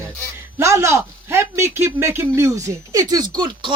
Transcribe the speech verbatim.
Lord, Lord, help me keep making music. It is good.